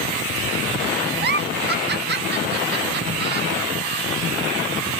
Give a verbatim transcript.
(no speech)